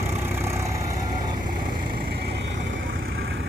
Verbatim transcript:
(no speech)